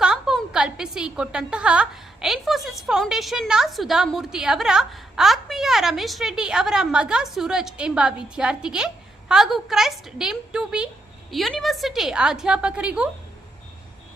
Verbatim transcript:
compound ಕಲ್ಪಿಸಿಕೊಟ್ಟಂತಹ Infosys ಫೌಂಡೇಶನ್ನ Sudha Murthy ಅವರ ಆತ್ಮೀಯ ರಮೇಶ್ ರೆಡ್ಡಿ ಅವರ ಮಗ ಸೂರಜ್ ಎಂಬ ವಿದ್ಯಾರ್ಥಿಗೆ ಹಾಗೂ Christ deemed to B university ಅಧ್ಯಾಪಕರಿಗೂ